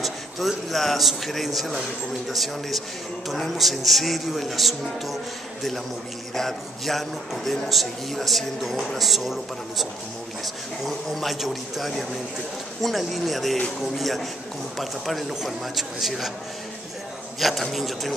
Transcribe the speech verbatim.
Entonces, la sugerencia, la recomendación es tomemos en serio el asunto de la movilidad. Ya no podemos seguir haciendo obras solo para los automóviles o, o mayoritariamente. Una línea de ecovía como para tapar el ojo al macho, para decir, ah, ya también yo tengo